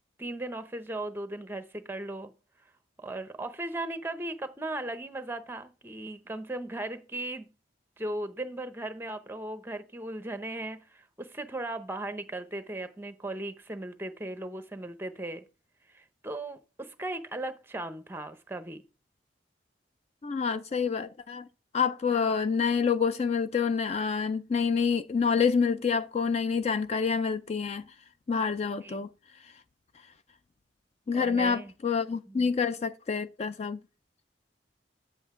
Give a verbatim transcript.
तीन दिन ऑफिस जाओ, दो दिन घर से कर लो। और ऑफिस जाने का भी एक अपना अलग ही मजा था कि कम से कम घर की, जो दिन भर घर में आप रहो, घर की उलझने हैं, उससे थोड़ा आप बाहर निकलते थे, अपने कॉलीग से मिलते थे, लोगों से मिलते थे। तो उसका एक अलग चार्म था उसका भी। हाँ सही बात है। आप अ, नए लोगों से मिलते हो, नई नई नॉलेज मिलती है आपको, नई नई जानकारियां मिलती हैं बाहर जाओ तो। जी। और घर में नए। आप अ, नहीं कर सकते इतना सब।